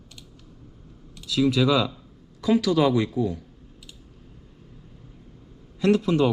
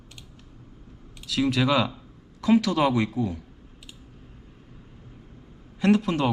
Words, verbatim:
지금 제가 컴퓨터도 하고 있고 핸드폰도 하고